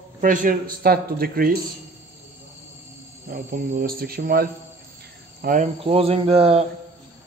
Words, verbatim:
pressure start to decrease. I open the restriction valve. I am closing the